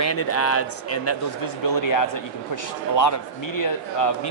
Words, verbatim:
branded ads and that those visibility ads that you can push a lot of media uh,